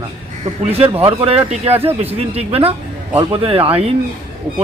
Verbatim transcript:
তো পুলিশের ভর করে এরা টিকে আছে, বেশি দিন টিকবে না, অল্প দিন আইন